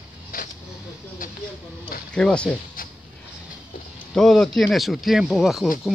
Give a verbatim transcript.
¿Qué va a hacer? Todo tiene su tiempo bajo